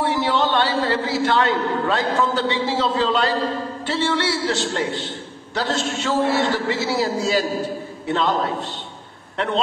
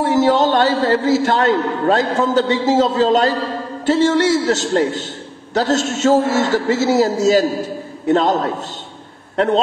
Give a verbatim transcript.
In your life, every time, right from the beginning of your life till you leave this place. That is to show you is the beginning and the end in our lives. And